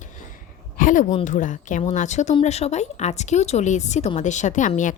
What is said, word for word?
Hello বন্ধুরা, কেমন আছো তোমরা সবাই? আজকেও চলে এসেছি তোমাদের সাথে আমি এক